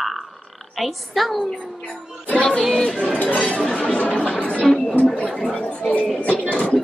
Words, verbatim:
맛있어.